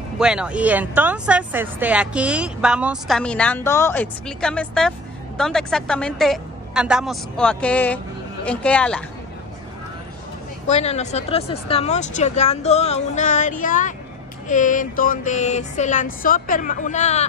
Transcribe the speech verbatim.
Bueno, y entonces este, aquí vamos caminando. Explícame, Steph, ¿dónde exactamente andamos o a qué, en qué ala? Bueno, nosotros estamos llegando a una área en donde se lanzó una